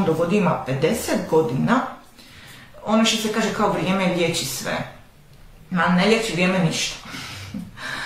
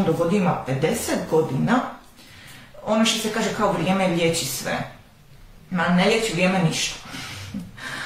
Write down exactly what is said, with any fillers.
Dovodim ima pedeset godina. Ono što se kaže kao vrijeme liječi sve. Ma ne liječi vrijeme ništa.